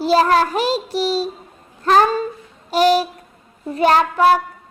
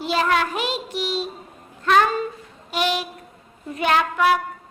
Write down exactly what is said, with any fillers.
यह है कि हम एक व्यापक